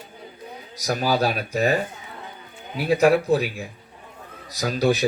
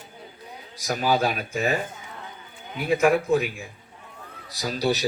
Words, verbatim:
சமாதானத்தை நீங்க தரப்போறீங்க, சந்தோஷ